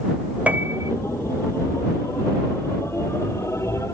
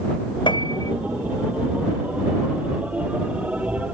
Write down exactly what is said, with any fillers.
(no speech)